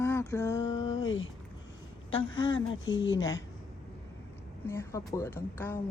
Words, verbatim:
มากเลยตั้งห้านาทีเนี่ยเนี่ยเขาเปิดตั้งเก้า